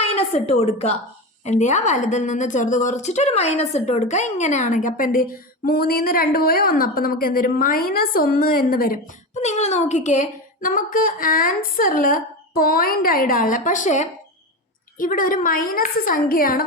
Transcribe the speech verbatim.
Minus ഇട്ട് കൊടുക്കുക. എന്ത് ചെയ്യുക, വലതിൽ നിന്ന് ചെറുത് കുറച്ചിട്ട് ഒരു മൈനസ് ഇട്ട് കൊടുക്കുക. ഇങ്ങനെയാണെങ്കിൽ അപ്പം എന്ത് മൂന്നിൽ നിന്ന് രണ്ട് പോയ ഒന്ന്, അപ്പം നമുക്ക് എന്ത് വരും, മൈനസ് ഒന്ന് എന്ന് വരും. അപ്പം നിങ്ങൾ നോക്കിക്കേ, നമുക്ക് ആൻസറിൽ പോയിന്റ് ആയിടാനുള്ള, പക്ഷേ ഇവിടെ ഒരു മൈനസ് സംഖ്യയാണ്